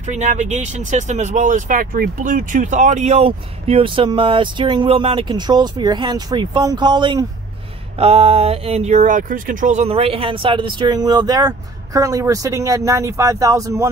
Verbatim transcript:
Factory navigation system as well as factory Bluetooth audio. You have some uh, steering wheel mounted controls for your hands-free phone calling. Uh, and your uh, cruise controls on the right hand side of the steering wheel there. Currently we're sitting at ninety-five thousand one hundred